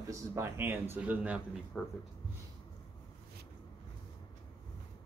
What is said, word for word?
This is by hand, so it doesn't have to be perfect.